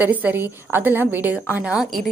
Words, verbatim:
சரி சரி அதெல்லாம் விடு, ஆனா இது